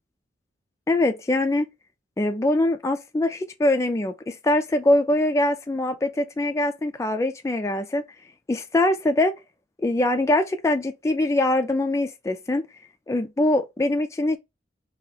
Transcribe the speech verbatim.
Evet, yani, eee, bunun aslında hiçbir önemi yok. İsterse goygoya gelsin, muhabbet etmeye gelsin, kahve içmeye gelsin. İsterse de, eee, yani, gerçekten ciddi bir yardımımı istesin. Eee, bu benim için hiç